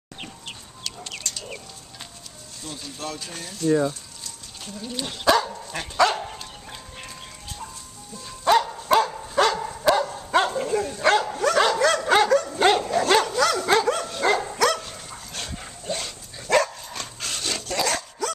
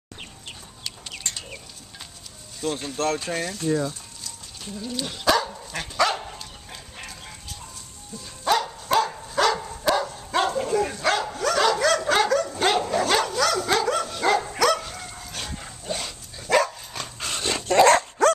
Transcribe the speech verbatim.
Doing some dog training? Yeah.